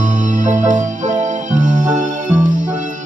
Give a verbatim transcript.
(no speech)